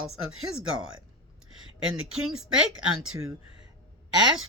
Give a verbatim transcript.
of his God. And the king spake unto Ashpenaz,